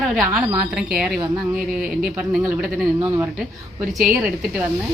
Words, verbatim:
ഒരാൾ മാത്രം കയറി വന്ന് അങ്ങേര് എൻ്റെ പറഞ്ഞ് നിങ്ങൾ ഇവിടെ തന്നെ നിന്നോന്ന് പറഞ്ഞിട്ട് ഒരു ചെയർ എടുത്തിട്ട് വന്ന്